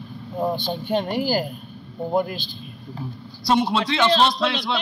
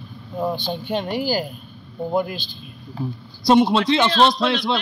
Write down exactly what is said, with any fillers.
संख्या नहीं है ओवर ईस्ट की। सर मुख्यमंत्री अस्वस्थ है इस बार।